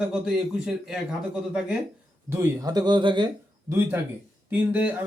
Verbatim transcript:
কত, একুশের এক, হাতে কত থাকে দুই, হাতে কত থাকে দুই থাকে, তিন দিয়ে